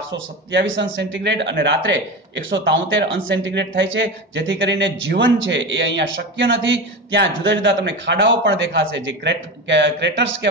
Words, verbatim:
ચારસો સત્યાવીસ અંશ સેન્ટીગ્રેડ અને રાત્રે એકસો તોતેર અંશ સેન્ટીગ્રેડ થાય છે, જેથી કરીને જીવન છે એ અહીંયા શક્ય નથી. ત્યાં જુદા જુદા તમને ખાડાઓ પણ દેખાશે, જે ક્રેટર્સ